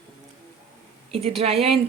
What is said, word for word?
ఇది డ్రై అయిన